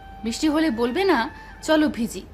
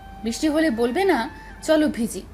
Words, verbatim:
বৃষ্টি হলে বলবে না চলো ভিজি।